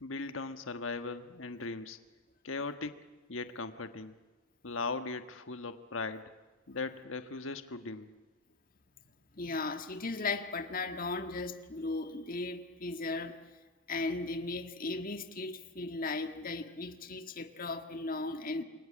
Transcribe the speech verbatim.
built on survival and dreams, chaotic yet comforting, loud yet full of pride that refuses to dim. Yeah, cities like Patna don't just grow, they preserve and they make every street feel like the victory chapter of a long and